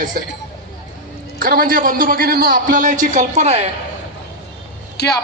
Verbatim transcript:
खरं म्हणजे बंधू भगिनींनो, आपल्याला याची कल्पना आहे की